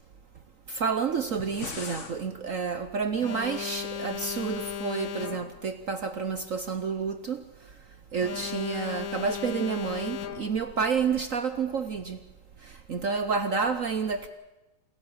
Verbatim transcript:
Falando sobre isso, por exemplo, é, para mim o mais absurdo foi, por exemplo, ter que passar por uma situação do luto. Eu tinha acabado de perder minha mãe e meu pai ainda estava com Covid. Então eu guardava ainda